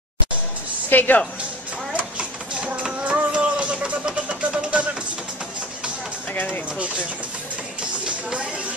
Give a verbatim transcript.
Okay, go. I gotta get closer.